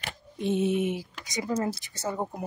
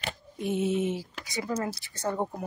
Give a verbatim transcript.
y simplemente es algo como